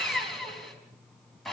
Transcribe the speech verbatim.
(no speech)